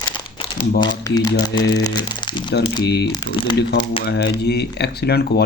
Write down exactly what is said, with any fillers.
बात की जाए इधर की तो इधर लिखा हुआ है जी एक्सीलेंट क्वालिटी